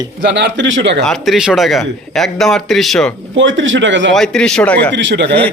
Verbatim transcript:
জান আটত্রিশশো টাকা আটত্রিশশো টাকা একদম আটত্রিশশো পঁয়ত্রিশশো টাকা পঁয়ত্রিশশো টাকা পঁয়ত্রিশশো টাকা